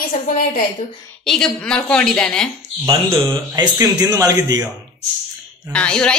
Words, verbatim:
ಸ್ವಲ್ಪ ಲೇಟ್ ಆಯ್ತು. ಈಗ ಮಲ್ಕೊಂಡಿದ್ದಾನೆ. ಬಂದು ಐಸ್ ಕ್ರೀಮ್ ತಿಂದು ಮಲಗಿದ್ದ ಈಗ. ಇವ್ರ